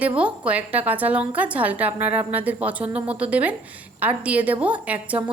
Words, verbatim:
দেব কয়েকটা কাঁচা লঙ্কা, ঝালটা আপনারা আপনাদের পছন্দ মতো দেবেন। আর দিয়ে দেব এক চামচ